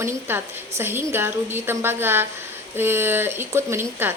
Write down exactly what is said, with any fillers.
meningkat, sehingga rugi tembaga e, ikut meningkat.